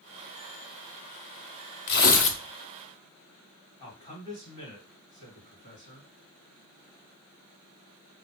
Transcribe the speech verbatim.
"I'll come this minute," said the professor.